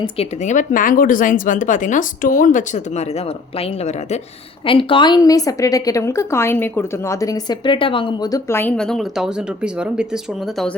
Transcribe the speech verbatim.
கேட்டிருந்தீங்க. But mango designs வந்து பார்த்தீங்கன்னா ஸ்டோன் வச்சது மாதிரி தான் வரும், ப்ளைனில் வராது. அண்ட் காயின்மே செப்பரேட்டாக கேட்டவங்களுக்கு காயின்மே கொடுத்துடணும். அது நீங்கள் செப்பரேட்டாக வாங்கும்போது ப்ளைன் வந்து உங்களுக்கு தௌசண்ட் ருபீஸ் வரும், வித் ஸ்டோன் வந்து தௌசண்ட்